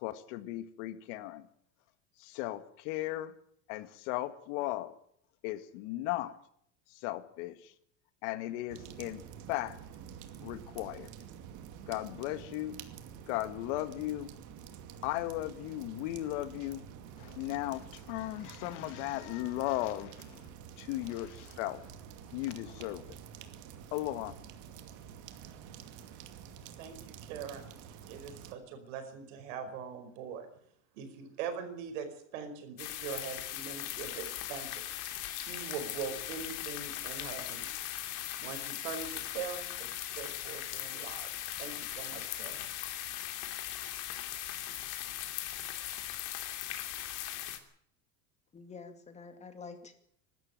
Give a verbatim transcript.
Cluster B Free Karen. Self-care and self-love is not selfish, and it is in fact required. God bless you. God love you. I love you. We love you. Now turn some of that love to yourself. You deserve it. Aloha. Thank you, Karen. It is such a blessing to have her on board. If you ever need expansion, this girl has the ministry of expansion. She will grow anything in her hands. Once you turn into Karen, it's straight forward and live. Thank you so much, Karen. Yes, and I, I'd like to